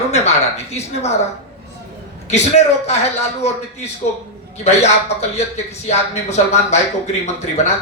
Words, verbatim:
ने मारा, नीतीश ने मारा। किसने रोका है लालू और नीतीश को कि भाई आप अकलियत के किसी आदमी मुसलमान भाई को गृह मंत्री बना